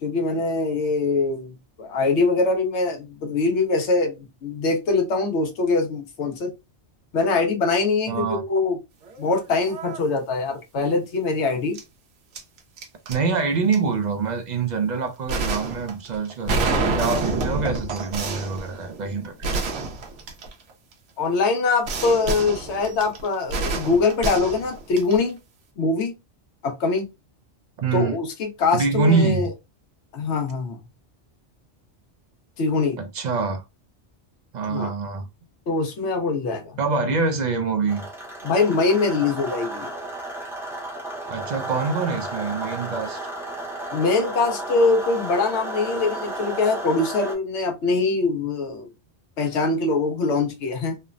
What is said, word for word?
क्योंकि मैंने ये आईडी वगैरह भी, मैं रील भी वैसे देखते लेता हूँ दोस्तों के फोन से। मैंने आईडी बनाई नहीं है क्योंकि हाँ। वो बहुत टाइम खर्च हो जाता है यार। पहले थी मेरी आईडी। नहीं आईडी नहीं बोल रहा हूँ मैं, इन जनरल आपको अगर नाम में सर्च कर क्या आप मिलते हो कैसे कोई मूवी वगैरह है कहीं पे भी ऑनलाइन? आप शायद आप गूगल पे डालोगे ना त्रिगुणी मूवी अपकमिंग, तो उसकी कास्ट में हाँ हाँ हाँ त्रिगुणी। अच्छा हाँ हाँ हाँ तो उसमें आप मिल जाएगा। कब आ रही है वैसे ये मूवी? भाई मई में रिलीज हो जाएगी। अच्छा कौन कौन है इसमें मेन कास्ट? मेन कास्ट कोई बड़ा नाम नहीं है, लेकिन एक्चुअली क्या है प्रोड्यूसर ने अपने ही पहचान के लोगों को लॉन्च किया है।